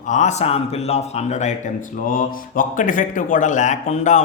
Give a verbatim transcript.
ఆ sample of hundred ఐటమ్స్లో ఒక్క defect కూడా లేకుండా